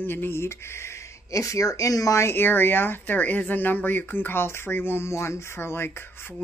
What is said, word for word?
you need. If you're in my area, there is a number you can call, three one one, for like